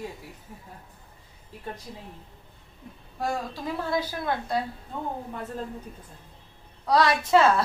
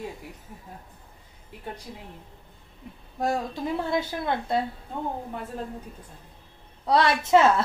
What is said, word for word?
इकडची नाही. तुम्ही महाराष्ट्रीयन वाटताय. हो, माझं लग्न तिथं झालं. अच्छा.